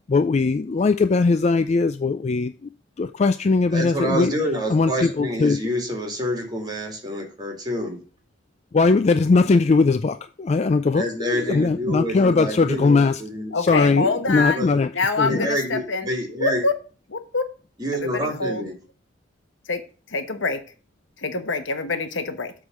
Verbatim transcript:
what we like about his ideas, what we are questioning about his ideas. That's what I was we, doing. I was I want questioning people to, his use of a surgical mask on a cartoon. Why? That has nothing to do with his book. I, I don't give a I'm not, not care about like surgical masks. Okay, Sorry, hold on. Not, not now I'm going to step in. Whoop, whoop, whoop, whoop. You interrupted me. Take, take a break. Take a break. Everybody take a break.